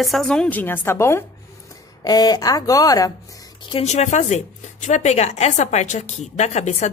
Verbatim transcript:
essas ondinhas, tá bom? É, agora, o que, que a gente vai fazer? A gente vai pegar essa parte aqui da cabeça